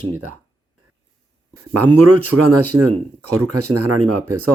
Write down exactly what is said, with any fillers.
만물을 주관하시는 거룩하신 하나님 앞에서